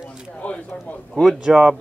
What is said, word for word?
Good job.